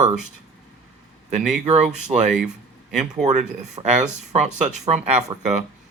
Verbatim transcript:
First, the Negro slave, imported as from, such from Africa,